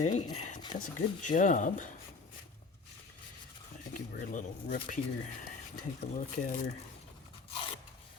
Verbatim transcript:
Okay, does a good job. I'll give her a little rip here. Take a look at her.